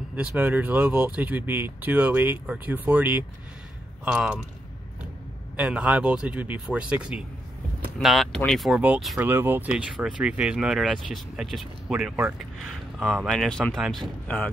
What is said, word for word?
this motor's low voltage would be two oh eight or two forty, um, and the high voltage would be four sixty. Not twenty-four volts for low voltage for a three-phase motor. That's just that just wouldn't work. Um, I know sometimes uh,